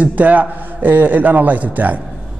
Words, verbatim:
بتاع الانالايت بتاعي.